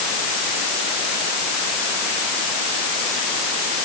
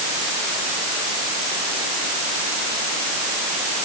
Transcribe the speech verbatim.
(no speech)